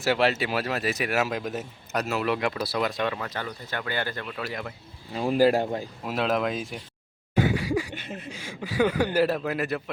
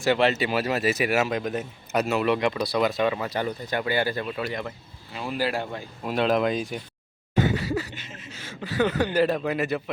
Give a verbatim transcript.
છે પાર્ટી મોજમાં. જય શ્રી રામભાઈ બધાને. આજનો વ્લોગ આપણો સવાર સવારમાં ચાલુ થાય છે. આપણે યારે છે પટોળિયાભાઈ, ઉંદરડાભાઈ ઉંદરડાભાઈ છે ઉંદરડાભાઈને જપ